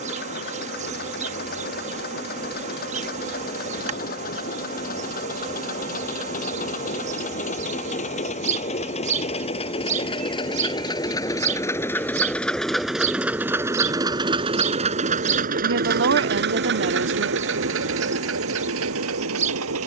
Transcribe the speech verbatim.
Near the lower end of the meadows